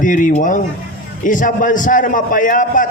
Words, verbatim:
diriwang. Isang bansa na mapayapa